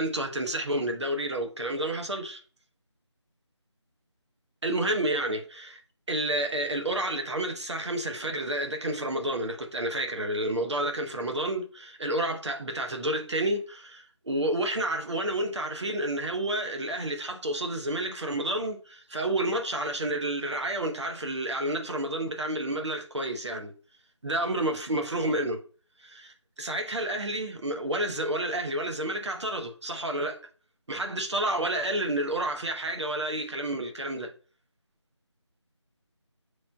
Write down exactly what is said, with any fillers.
انتوا هتنسحبوا من الدوري لو الكلام ده ما حصلش. المهم يعني القرعه اللي اتعملت الساعه خمسة الفجر ده ده كان في رمضان. انا كنت انا فاكر الموضوع ده كان في رمضان، القرعه بتاع بتاعه الدور الثاني، واحنا عارف وانا وانت عارفين ان هو الاهلي اتحط قصاد الزمالك في رمضان في اول ماتش علشان الرعايه، وانت عارف الاعلانات في رمضان بتعمل مبلغ كويس يعني، ده امر مفروغ منه. ساعتها الاهلي ولا الز... ولا الاهلي ولا الزمالك اعترضوا، صح ولا لا؟ محدش طلع ولا قال ان القرعه فيها حاجه ولا اي كلام من الكلام ده.